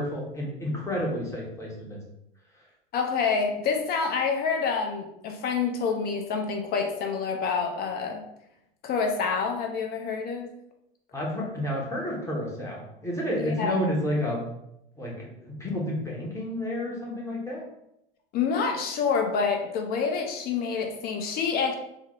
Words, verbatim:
and incredibly safe place to visit. Okay, this sound I heard um a friend told me something quite similar about uh Curacao. Have you ever heard of? I've heard, now I've heard of Curacao. Isn't it? It's Yeah. known as like a like people do banking there or something like that. I'm not sure, but the way that she made it seem, she